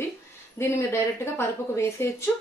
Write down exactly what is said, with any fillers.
దీన్ని మీరు డైరెక్ట్ గా పరుపుకు వేసేయచ్చు.